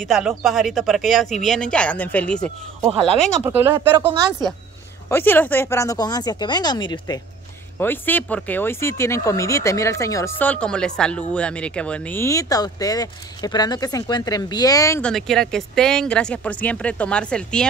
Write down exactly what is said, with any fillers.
Los pajaritos para que ya si vienen ya anden felices. Ojalá vengan porque hoy los espero con ansia. Hoy sí los estoy esperando con ansias que vengan, mire usted. Hoy sí, porque hoy sí tienen comidita. Y mira el señor Sol como les saluda. Mire qué bonito a ustedes. Esperando que se encuentren bien, donde quiera que estén. Gracias por siempre tomarse el tiempo.